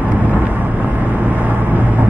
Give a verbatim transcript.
(no speech)